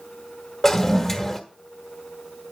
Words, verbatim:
(no speech)